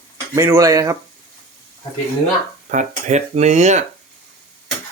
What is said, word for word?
เมนูอะไรนะครับผัดเผ็ดเนื้อผัดเผ็ดเนื้อ